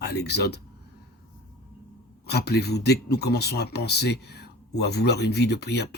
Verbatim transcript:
à l'Exode. Rappelez-vous, dès que nous commençons à penser ou à vouloir une vie de prière